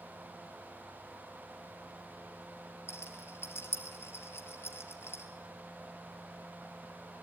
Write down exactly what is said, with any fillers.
(no speech)